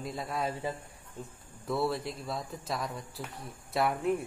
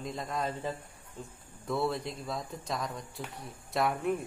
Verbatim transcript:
नहीं लगा अभी तक। दो बजे की बात है, चार बच्चों की चार नहीं